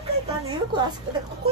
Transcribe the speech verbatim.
書いたね、よくあそこで、ここ